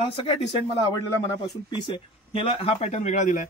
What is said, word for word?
हा सगळ्यात डिसेंट मला आवडलेला मनापासून पीस आहे. ह्याला हा पॅटर्न वेगळा दिलाय.